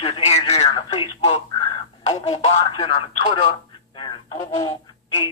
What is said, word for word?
just Andrea on the Facebook, Boo Boo Boxing on the Twitter, and Boo Boo